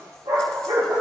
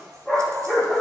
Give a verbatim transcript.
(no speech)